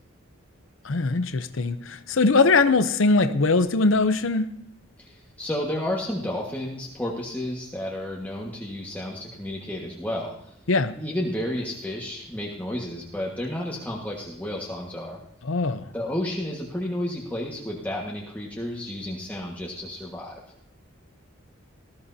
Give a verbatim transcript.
Ah, interesting. So, do other animals sing like whales do in the ocean? So there are some dolphins, porpoises that are known to use sounds to communicate as well. Yeah. Even various fish make noises, but they're not as complex as whale songs are. Oh, The ocean is a pretty noisy place with that many creatures using sound just to survive.